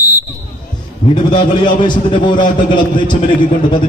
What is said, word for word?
വീണ്ടും ആവേശത്തിന്റെ പോരാട്ടങ്ങളും തെച്ചുമിനക്കിക്കൊണ്ട്